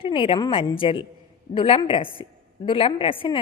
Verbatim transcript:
நிறம் மஞ்சள். துலாம் ராசி துலாம் ராசி